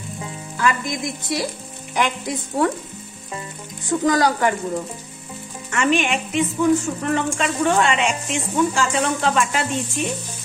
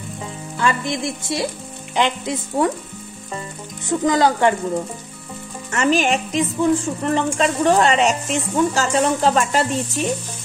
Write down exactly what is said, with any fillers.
আর দিয়ে দিচ্ছি এক টিস্পুন শুকনো লঙ্কার গুঁড়ো। আমি এক টিস্পুন শুকনো লঙ্কার গুঁড়ো আর এক টিস্পুন কাঁচা লঙ্কা বাটা দিয়েছি।